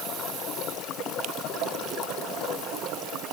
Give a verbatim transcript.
(no speech)